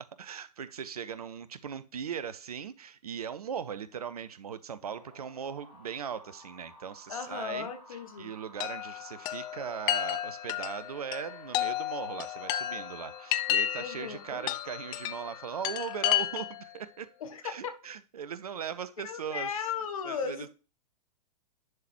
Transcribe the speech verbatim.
Porque você chega num, tipo, num pier, assim, e é um morro, é literalmente o Morro de São Paulo, porque é um morro bem alto, assim, né? Então você uhum, sai entendi. E o lugar onde você fica hospedado é no meio do morro lá, você vai subindo lá. E aí tá uhum. cheio de cara de carrinho de mão lá, falando, ó, oh, Uber, ó, oh, Uber. Eles não levam as pessoas. Meu Deus! Eles...